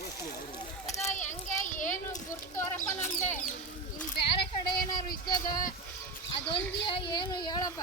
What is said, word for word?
ಹಂಗೆ ಏನು ಗುರ್ತೋರಪ್ಪ ನಮ್ಗೆ ಇನ್ನು ಬೇರೆ ಕಡೆ ಏನಾದ್ರು ಇದ್ದದ ಅದೊಂದು ಏನು ಹೇಳಪ್ಪ.